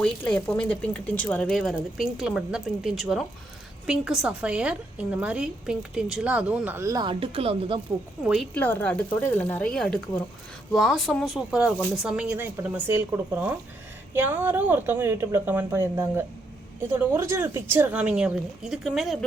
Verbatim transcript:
ஒயிட்டில் எப்போவுமே இந்த பிங்க் டிஞ்ச் வரவே வராது. பிங்க்கில் மட்டும்தான் பிங்க் டிஞ்ச் வரும். பிங்க்கு சஃபயர் இந்த மாதிரி பிங்க் டிஞ்சில் அதுவும் நல்ல அடுக்கில் வந்து தான் பூக்கும். ஒயிட்டில் வர்ற அடுக்கை விட இதில் நிறைய அடுக்கு வரும். வாசமும் சூப்பராக இருக்கும். அந்த சமைங்கி தான் இப்போ நம்ம சேல் கொடுக்குறோம். யாரோ ஒருத்தவங்க யூடியூப்பில் கமெண்ட் பண்ணியிருந்தாங்க, இதோட ஒரிஜினல் பிக்சர் காமிங்க அப்படின்னு. இதுக்கு மேலே எப்படி